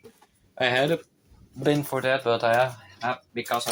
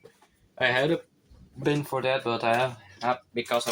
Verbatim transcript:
I had a plan for that, but I have because